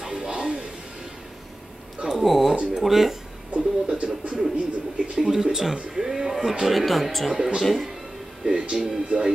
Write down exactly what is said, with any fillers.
こうこれこれちゃんこれ取れたんちゃうこれ